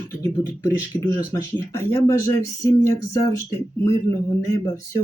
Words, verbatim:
Тоді будуть пиріжки дуже смачні. А я бажаю всім, як завжди, мирного неба, всього